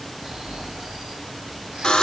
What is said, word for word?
(no speech)